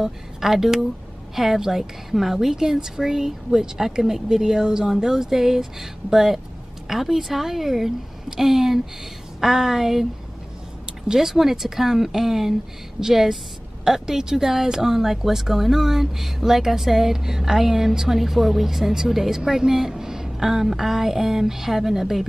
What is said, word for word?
I do have like my weekends free, which I can make videos on those days, but I'll be tired, and I just wanted to come and just update you guys on like what's going on. Like I said, I am twenty-four weeks and two days pregnant. um I am having a baby